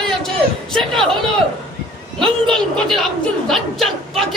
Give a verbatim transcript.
সেটা হলো মঙ্গল কোটের আব্দুল রাজ্জাক